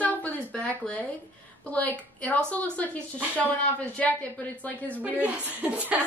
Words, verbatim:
stuff with his back leg, but like it also looks like he's just showing off his jacket, but it's like his weird